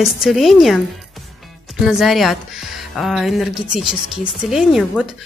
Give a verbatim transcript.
исцеление, на заряд, энергетические исцеления. Вот